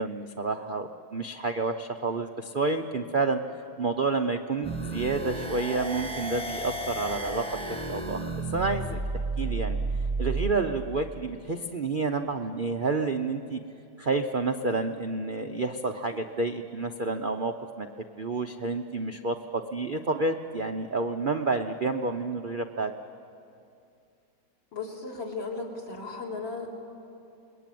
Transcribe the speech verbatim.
بصراحة مش حاجة وحشة خالص، بس هو يمكن فعلًا الموضوع لمّا يكون زيادة شوية ممكن ده بيأثّر على العلاقة بشكل أو بآخر. بس أنا عايزِك تحكي لي يعني الغيرة اللي جواكِ دي بتحسّي إن هي نابعة من إيه؟ هل إن أنتِ خايفة مثلًا إن يحصل حاجة تضايقِك مثلًا أو موقف ما تحبيهوش؟ هل أنتِ مش واثقة فيه؟ إيه طبيعة يعني أو المنبع اللي بينبع منه الغيرة بتاعتِك؟ بُص، خلّيني أقول لك بصراحة إن أنا